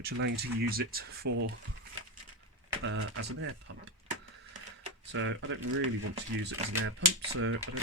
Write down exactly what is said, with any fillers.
which allow you to use it for uh, as an air pump. So I don't really want to use it as an air pump, so I don't